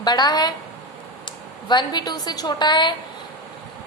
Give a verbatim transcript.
बड़ा है, वन भी टू से छोटा है,